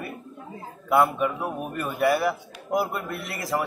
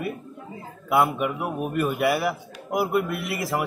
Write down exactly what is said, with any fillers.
काम कर दो, वो भी हो जाएगा। और कोई बिजली की समस्या